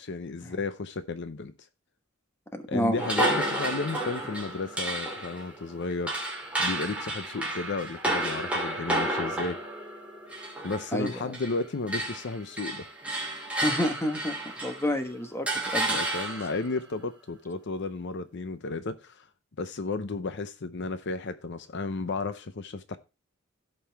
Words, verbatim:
يعني ازاي اخش اكلم بنت يعني دي اه حاجات بتتعلمها كمان في المدرسة فاهم وانت صغير بيبقى ليك صاحب سوق كده ولا حاجة بيعرفك الدنيا ماشية ازاي بس انا ايوه لحد دلوقتي ما بقتش صاحب السوق ده ربنا يرزقك تتقابله. فاهم مع اني ارتبطت وارتبطت بدل مرة اتنين وتلاتة بس برضو بحس ان انا فيها حتة نص انا ما بعرفش اخش افتح